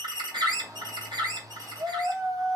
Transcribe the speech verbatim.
(no speech)